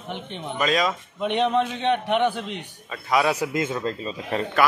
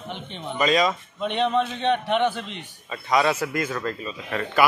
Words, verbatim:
हल्के माल बढ़िया बढ़िया माल भी गया अठारह से बीस अठारह से बीस रुपए किलो तो खैर